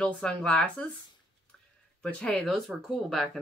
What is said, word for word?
sunglasses, which, hey, those were cool back in